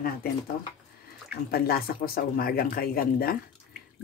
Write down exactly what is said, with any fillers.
natin to. Ang panlasa ko sa umagang kay ganda.